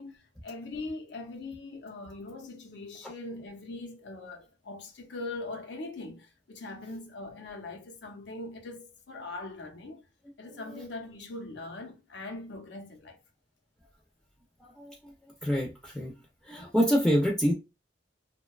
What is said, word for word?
every every uh, you know situation, every uh, obstacle or anything which happens uh, in our life is something, it is for our learning. It is something that we should learn and progress in life. Great, great. What's your favorite season?